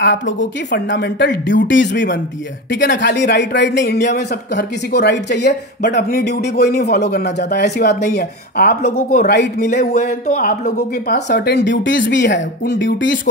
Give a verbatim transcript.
आप लोगों की फंडामेंटल ड्यूटीज भी बनती है, ठीक है ना। खाली राइट राइट नहीं, इंडिया में सब हर किसी को राइट चाहिए बट अपनी ड्यूटी कोई नहीं फॉलो करना चाहता, ऐसी बात नहीं है। आप लोगों को राइट मिले हुए हैं तो आप लोगों के पास सर्टेन ड्यूटीज भी है, उन ड्यूटीज को